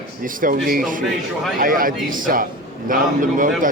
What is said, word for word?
ניסתאו לישו, היי אדיסה, נעם למותה